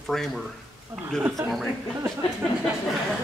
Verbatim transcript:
framer did it for me.